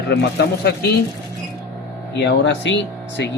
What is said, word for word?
Rematamos aquí y ahora sí seguimos.